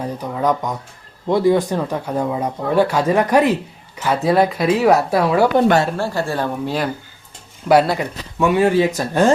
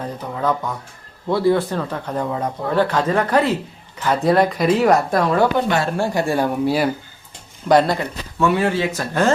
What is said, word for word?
આજે તો વડાપાવ બહુ દિવસથી નહોતા ખાધા વડાપાવ. એટલે ખાધેલા ખરી ખાધેલા ખરી વાત તો હમણાં પણ બહારના ખાધેલા મમ્મી એમ બહારના ખાધેલા. મમ્મીનું રિએક્શન